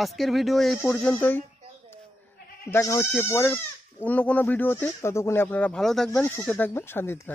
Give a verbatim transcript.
আজকের ভিডিও এই পর্যন্তই, দেখা হচ্ছে পরের অন্য কোনো ভিডিওতে। ততক্ষণে আপনারা ভালো থাকবেন, সুখে থাকবেন, শান্তিতে থাকবেন।